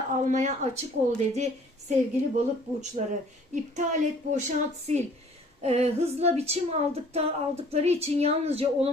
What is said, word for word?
almaya açık ol dedi sevgili balık burçları. İptal et, boşalt, sil. Ee, hızla biçim aldıkta, aldıkları için yalnızca olumlu